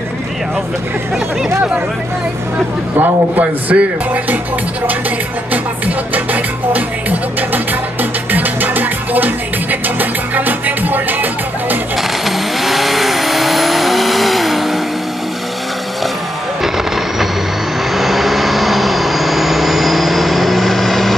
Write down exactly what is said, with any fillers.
Vamos para encima.